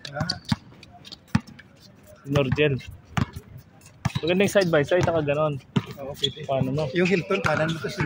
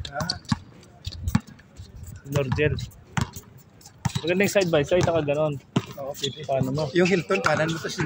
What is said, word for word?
Norgel. Magandang side by side ka ganon. Oo, pwede. Paano mo? Yung Hilton kanan mo, tapos